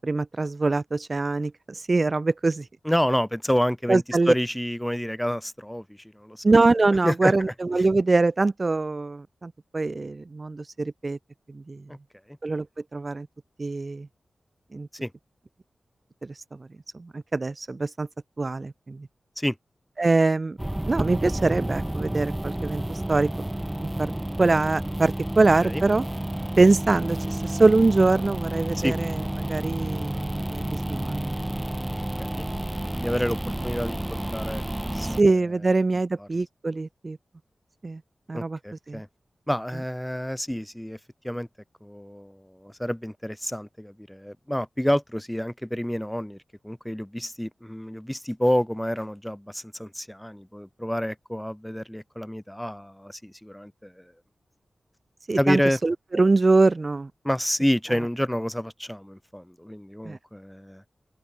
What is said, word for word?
prima trasvolata oceanica, sì, robe così. No, no, pensavo anche eventi storici, come dire, catastrofici, non lo so. No, no, no, guerre non le voglio vedere, tanto tanto poi il mondo si ripete, quindi Okay. quello lo puoi trovare in tutti in Sì. tutti tutte le storie, insomma, anche adesso è abbastanza attuale, quindi. Sì. Ehm, no, mi piacerebbe, ecco, vedere qualche evento storico in particola particolare, Okay. però pensandoci, se solo un giorno vorrei Sì. vedere magari il Bisbiondo. Okay. Di avere l'opportunità di incontrare Sì, persone vedere i miei da scomparse. piccoli, tipo, sì, una roba Okay, così. okay. Mh. Ma, ehm, sì, sì, effettivamente, ecco, sarebbe interessante capire ma più che altro sì, anche per i miei nonni, perché comunque li ho visti mhmm, li ho visti poco, ma erano già abbastanza anziani, poi provare, ecco, a vederli, ecco, alla mia età, sì, sicuramente Sì, tanto capire solo per un giorno Ma ci sì, cioè in sta. un giorno cosa facciamo in fondo, quindi Eh. comunque